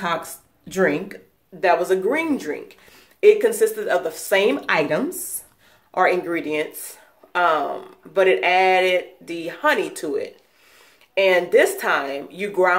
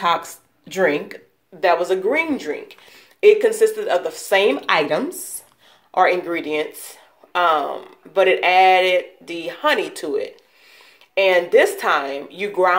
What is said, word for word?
detox drink that was a green drink. It consisted of the same items or ingredients, um, but it added the honey to it. And this time you ground